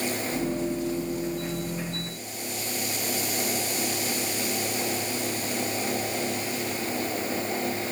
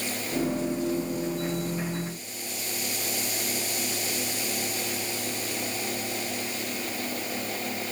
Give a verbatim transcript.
(no speech)